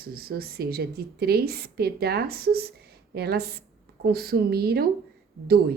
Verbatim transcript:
ou seja, de três pedaços, elas consumiram dois.